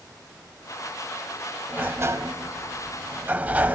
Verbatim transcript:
(no speech)